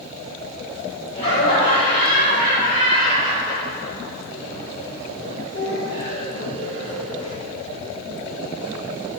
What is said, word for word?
(no speech)